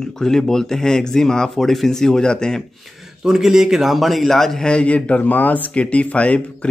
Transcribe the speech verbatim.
खुजली बोलते हैं, एक्जिमा, फोड़े फिंसी हो जाते हैं, तो उनके लिए एक रामबाण इलाज है ये डर्मास के टी फाइव।